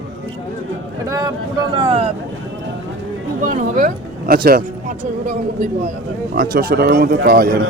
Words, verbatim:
এটা total two one হবে। আচ্ছা পাঁচ ছশো টাকার মধ্যে পাওয়া যাবে। পাঁচ ছশো টাকার মধ্যে পাওয়া যাবে।